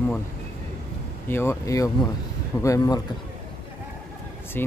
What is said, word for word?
iyo iyo weyn marka